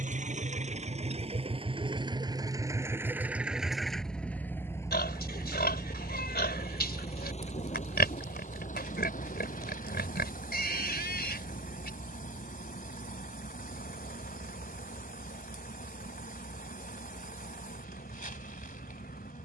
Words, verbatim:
(no speech)